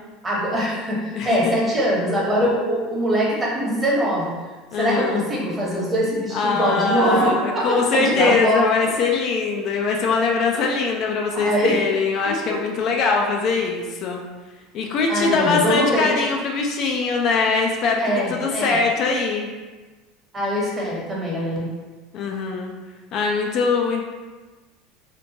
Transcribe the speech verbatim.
Ago é, sete anos, agora o o moleque tá com dezenove. Será que eu Aham. consigo fazer os dois se vestir igual de novo? Ah, com Tirar certeza, foto? vai ser lindo e vai ser uma lembrança linda pra vocês Ai. terem. Eu acho que é muito legal fazer isso. E curtir, dar Ai, vamos bastante ver. carinho pro bichinho, né? Espero que dê tudo É, certo é. aí. Ah, eu espero também, amiga. Uhum. Ai, muito, muito